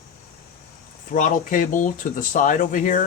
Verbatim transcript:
throttle cable to the side over here.